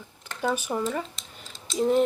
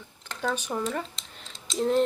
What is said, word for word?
yaptıktan sonra yine